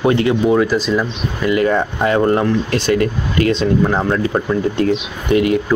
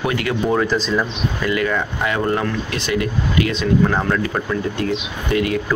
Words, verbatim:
ওইদিকে বোর হইতেছিলাম, এর লেগে আয়া বললাম এই সাইডে, ঠিক আছে নি, মানে আমরা ডিপার্টমেন্টের দিকে। তো এইদিকে একটু